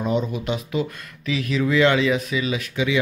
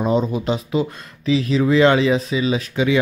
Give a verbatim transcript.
होत असतो. ती हिरवी आळी असेल, लष्करी